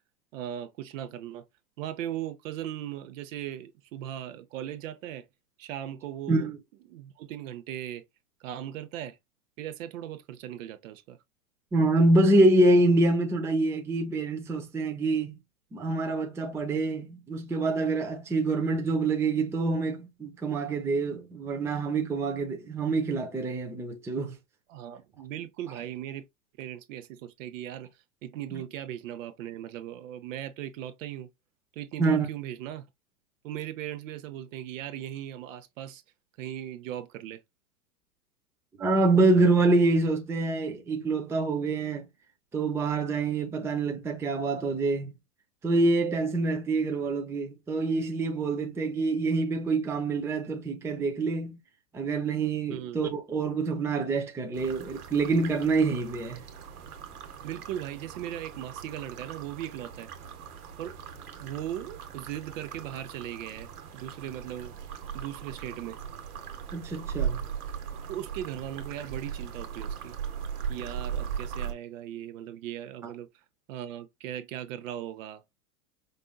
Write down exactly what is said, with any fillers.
अ, कुछ ना करना। वहाँ पे वो कज़न जैसे सुबह कॉलेज जाता है, शाम को वो हम्म। दो तीन घंटे काम करता है, फिर ऐसे थोड़ा बहुत खर्चा निकल जाता है उसका। हाँ बस यही है, इंडिया में थोड़ा ये है कि पेरेंट्स सोचते हैं कि हमारा बच्चा पढ़े, उसके बाद अगर अच्छी गवर्नमेंट जॉब लगेगी तो हमें कमा के दे, वरना हम ही कमा के दे, हम ही खिलाते रहे अपने बच्चों को। हाँ बिल्कुल भाई, मेरे पेरेंट्स भी ऐसे सोचते हैं कि यार इतनी दूर क्या भेजना बाप ने, मतलब अ, मैं तो इकलौता ही हूँ, तो इतनी दूर हाँ। क्यों भेजना। तो मेरे पेरेंट्स भी ऐसा बोलते हैं कि यार यहीं हम आसपास कहीं जॉब कर ले। अब घर वाले यही सोचते हैं, इकलौता हो गए हैं तो बाहर जाएंगे, पता नहीं लगता क्या बात हो जाए, तो ये टेंशन रहती है घर वालों की, तो ये इसलिए बोल देते हैं कि यहीं पे कोई काम मिल रहा है तो ठीक है देख ले, अगर नहीं हम्म तो बिल्कुल। और कुछ अपना एडजस्ट कर ले, लेकिन करना ही यहीं पे है। बिल्कुल भाई, जैसे मेरा एक मासी का लड़का है ना, वो भी इकलौता है, और वो जिद करके बाहर चले गए हैं, दूसरे मतलब दूसरे स्टेट में। अच्छा अच्छा। तो उसके घर वालों को यार बड़ी चिंता होती है उसकी, कि यार अब कैसे आएगा ये, मतलब ये अ, मतलब अ, क्या क्या कर रहा होगा।